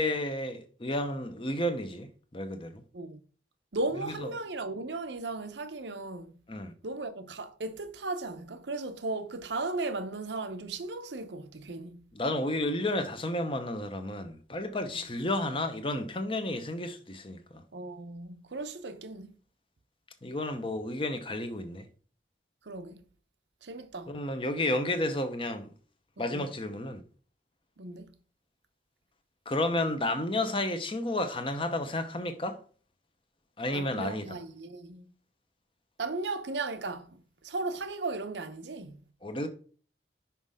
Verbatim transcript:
에 의한 의견이지 말 그대로. 어. 너무 한 여기서 명이랑 오 년 이상을 사귀면 응. 너무 약간 가, 애틋하지 않을까? 그래서 더 그 다음에 만난 사람이 좀 신경 쓰일 것 같아, 괜히. 나는 오히려 일 년에 다섯 명 만난 사람은 빨리빨리 질려하나? 이런 편견이 생길 수도 있으니까. 어, 그럴 수도 있겠네. 이거는 뭐 의견이 갈리고 있네. 그러게. 재밌다. 그러면 여기에 연계돼서 그냥 마지막 어, 질문은 뭔데? 그러면 남녀 사이에 친구가 가능하다고 생각합니까? 아니면 남녀 아니다. 사이에. 남녀 그냥 그러니까 서로 사귀고 이런 게 아니지? 오래